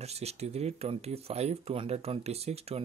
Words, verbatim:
sixty-three, twenty-five, two hundred twenty-six, two hundred